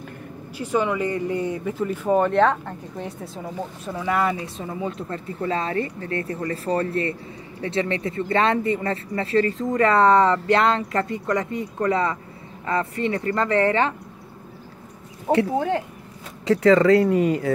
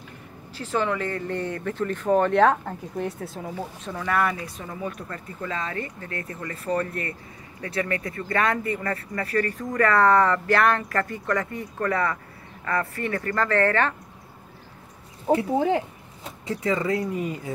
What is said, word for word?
Ci sono le, le betulifolia, anche queste sono, sono nane, sono molto particolari, vedete, con le foglie leggermente più grandi, una, una fioritura bianca piccola piccola a fine primavera. Oppure che, che terreni eh...